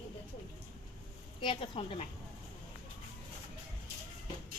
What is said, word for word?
এতে শুনতে মা